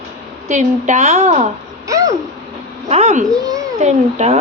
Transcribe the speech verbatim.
తింటా ఆమ్ తింటా